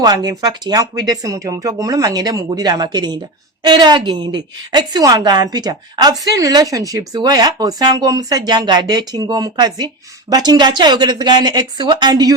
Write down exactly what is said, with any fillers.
wange in fact yankubidde simu nti omutwe gumuluma ngende mugulira amakerenda era agende ex wange ampita. I've seen relationships where osanga omusajja nga dating omukazi but nga akyayogerezegana ne ex we and you